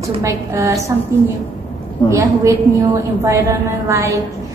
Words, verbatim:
to make uh, something new, hmm. yeah, with new environment like